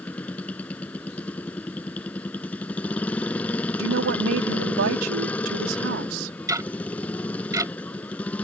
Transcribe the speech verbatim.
Do you know what made him invite you to his house?